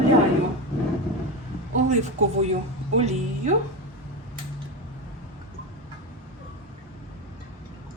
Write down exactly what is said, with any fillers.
Заправляю оливковою олією.